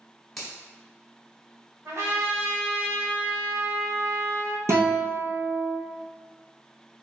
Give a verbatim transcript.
(no speech)